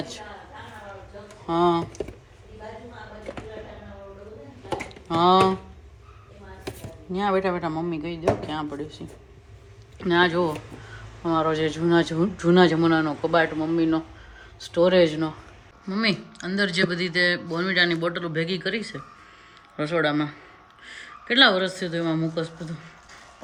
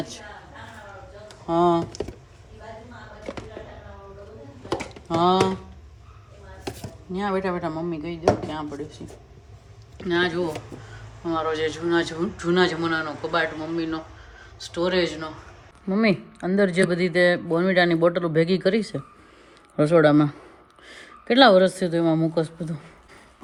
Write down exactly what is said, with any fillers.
હા હા ત્યાં બેઠા બેઠા મમ્મી કહી દો ક્યાં પડ્યું છે. ના જુઓ અમારો જે જૂના જૂના જમાનાનો કબાટ મમ્મીનો સ્ટોરેજનો. મમ્મી અંદર જે બધી તે બોર્નવિટાની બોટલો ભેગી કરી છે રસોડામાં, કેટલા વર્ષથી તો એમાં મૂકસ બધું?